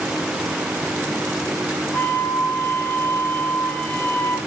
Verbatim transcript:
(no speech)